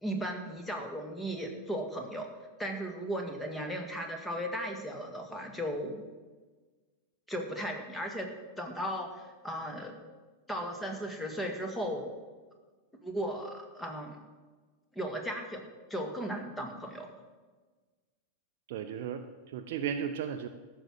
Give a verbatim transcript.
一般比较容易做朋友。但是如果你的年龄差的稍微大一些了的话，就就不太容易。而且等到呃到了三四十岁之后，如果嗯、呃、有了家庭，就更难当朋友。对，就是就是这边就真的就